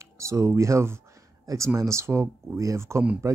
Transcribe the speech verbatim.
So we have x minus four, we have common bracket.